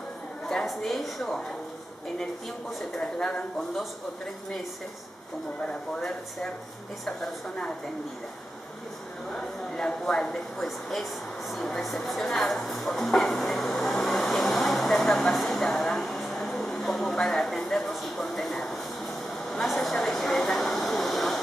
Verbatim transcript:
Tras de ello, en el tiempo se trasladan con dos o tres meses como para poder ser esa persona atendida, la cual después es, si recepcionada por gente que no está capacitada como para atenderlos y contenerlos. Más allá de que les dan un turno,